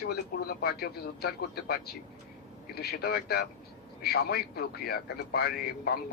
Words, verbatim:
বলে পুরোনো party office উদ্ধার করতে পারছি, কিন্তু সেটাও একটা সাময়িক প্রক্রিয়া। কেন বাম